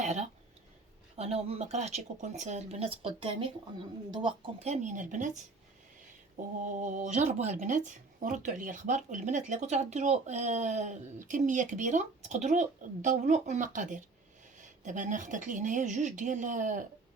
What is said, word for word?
واعره. انا ما كرهتش يكون البنات قدامي، نذوقكم كاملين البنات وجربوها البنات وردوا عليا الخبر. والبنات الا كنتو عندروا آه كميه كبيره تقدروا تضاولوا المقادير. دابا انا خدت لي هنايا جوج ديال